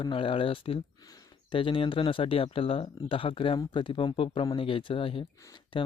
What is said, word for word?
नळ्या आळ्या असतील त्याच्या नियंत्रणासाठी आपल्याला दहा ग्रॅम प्रतिपंप प्रमाणे घ्यायचं आहे. त्या